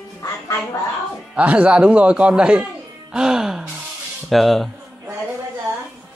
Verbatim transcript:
À, Thành phải không? À dạ đúng rồi, con đây. Ờ.